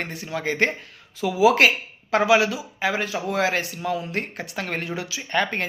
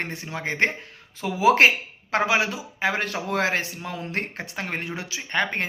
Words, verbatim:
అయింది సినిమాకి అయితే. సో ఓకే, పర్వాలేదు, యావరేజ్ అబోవ్ యావరేజ్ సినిమా ఉంది, ఖచ్చితంగా వెళ్ళి చూడొచ్చు, హ్యాపీగా